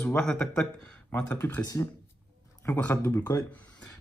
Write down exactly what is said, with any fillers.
واحده تك تك معناتها بلو بريسي. دونك خدت دوبل كوي